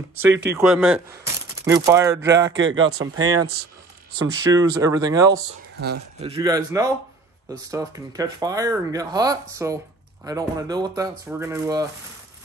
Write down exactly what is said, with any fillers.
safety equipment, new fire jacket, got some pants, some shoes, everything else. Uh, as you guys know, this stuff can catch fire and get hot, so I don't want to deal with that. So we're going to uh,